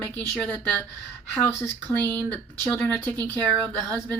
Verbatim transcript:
making sure that the house is clean, the children are taken care of, the husband